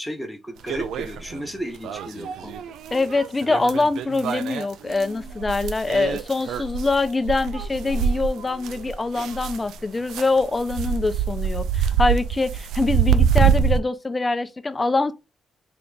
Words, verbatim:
şey göre garip geliyor. Düşünmesi de ilginç geliyor bu konu. Evet, bir de alan problemi yok. Ee, nasıl derler? Ee, sonsuzluğa giden bir şeyde bir yoldan ve bir alandan bahsediyoruz ve o alanın da sonu yok. Halbuki biz bilgisayarda bile dosyaları yerleştirirken alan